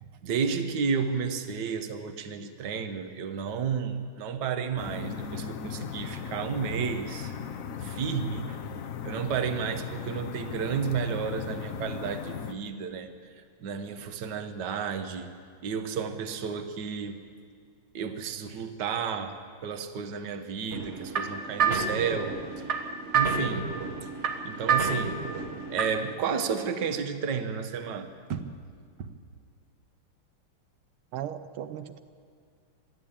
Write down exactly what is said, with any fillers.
Desde que eu comecei essa rotina de treino, eu não, não parei mais. Depois que eu consegui ficar um mês firme, eu não parei mais porque eu notei grandes melhoras na minha qualidade de vida, né? Na minha funcionalidade. Eu que sou uma pessoa que eu preciso lutar pelas coisas da minha vida, que as coisas não caem do céu. Enfim, então assim, é, qual a sua frequência de treino na semana? Ah, atualmente